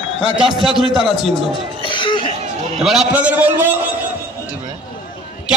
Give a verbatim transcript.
হ্যাঁ কাস্তে হাতুড়ি তারা চিনল। এবার আপনাদের বলবো